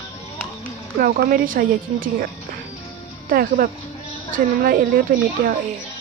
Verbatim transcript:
เราก็ไม่ได้ใช้เยอะจริงๆอะแต่คือแบบใช้น้ำลายเอเลี่ยนไปนิดเดียวเอง